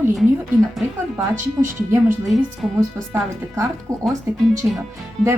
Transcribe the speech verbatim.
лінію і, наприклад, бачимо, що є можливість комусь поставити картку ось таким чином, де